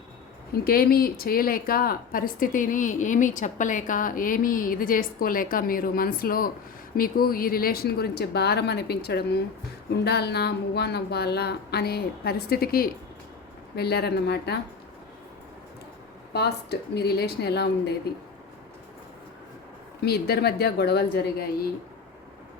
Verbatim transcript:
ఇంకేమీ చేయలేక, పరిస్థితిని ఏమీ చెప్పలేక, ఏమీ ఇది చేసుకోలేక మీరు మనసులో మీకు ఈ రిలేషన్ గురించి భారం అనిపించడము, ఉండాలన్నా మూవ్ ఆన్ అవ్వాలా అనే పరిస్థితికి వెళ్ళారన్నమాట. పాస్ట్ మీ రిలేషన్ ఎలా ఉండేది, మీ ఇద్దరి మధ్య గొడవలు జరిగాయి,